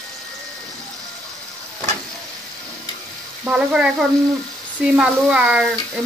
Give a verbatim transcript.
ভালো করে এখন সিম আলু আর